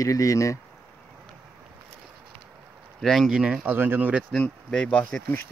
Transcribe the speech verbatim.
iriliğini, rengini az önce Nurettin Bey bahsetmişti.